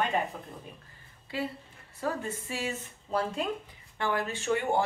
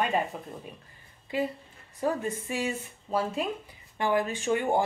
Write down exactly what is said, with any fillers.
my diaper clothing. Okay, so this is one thing. Now I will show you all